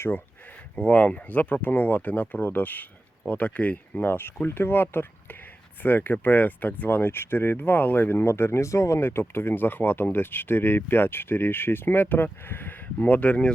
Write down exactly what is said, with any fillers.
Хочу вам запропонувати на продаж отакий наш культиватор. Це ка пе ес так званий чотири і два, але він модернізований, тобто він захватом десь чотири і п'ять - чотири і шість метра. Модернізований.